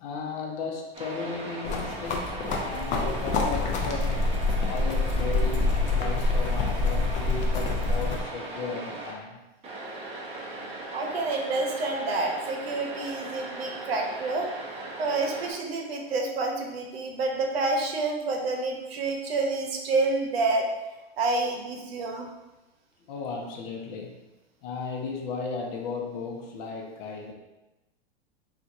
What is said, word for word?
Uh, the story always very personal and people more secure at the time. I can understand that security is a big factor, uh, especially with responsibility, but the passion for the literature is still there, I resume. Oh, absolutely. Uh, it is why I devote books like I do.